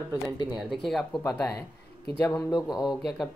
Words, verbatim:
Present in air. देखिएगा आपको पता है कि जब हम लोग क्या करते